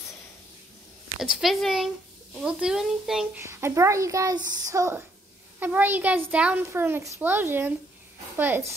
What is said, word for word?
It's fizzing. We'll do anything. I brought you guys so I brought you guys down for an explosion, but it's